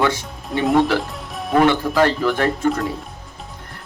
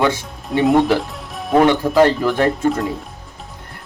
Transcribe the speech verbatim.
વર્ષની મુદત પૂર્ણ થતા યોજાઈ ચૂંટણી।